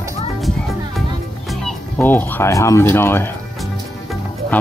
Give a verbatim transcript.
โอ้ขายห้ำพี่น้องเลย